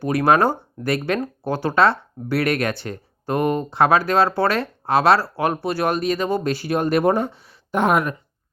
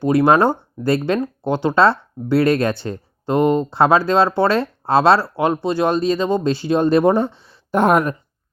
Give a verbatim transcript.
পরিমাণও দেখবেন কতটা বেড়ে গেছে। তো খাবার দেওয়ার পরে আবার অল্প জল দিয়ে দেবো, বেশি জল দেবো না। তার